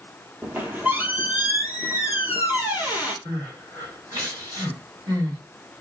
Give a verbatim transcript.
Mm.